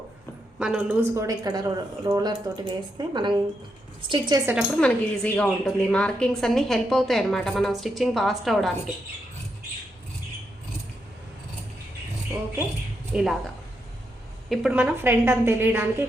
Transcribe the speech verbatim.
మనం లూజ్ కూడా ఇక్కడ రోలర్ తోటి వేస్తే మనం స్టిచ్ చేసేటప్పుడు మనకి ఈజీగా ఉంటుంది. మార్కింగ్స్ అన్నీ హెల్ప్ అవుతాయి అన్నమాట మనం స్టిచ్చింగ్ ఫాస్ట్ అవడానికి. ఓకే, ఇలాగా ఇప్పుడు మనం ఫ్రంట్ అని తెలియడానికి